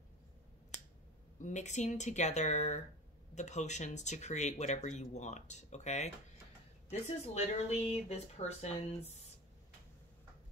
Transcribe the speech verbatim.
mixing together the potions to create whatever you want, okay? This is literally this person's